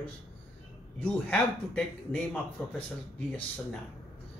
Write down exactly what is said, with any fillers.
You have to take name of Professor G S Sanyal.